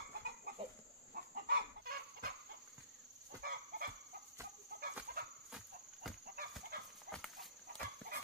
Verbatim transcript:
(no speech)